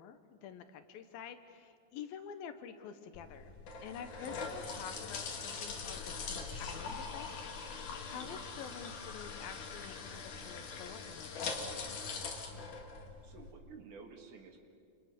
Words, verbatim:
more than the countryside, even when they're pretty close together. And I've heard people talk about something called the peak island effect. How does building cities actually make the pictures go up in those places? So, what you're noticing is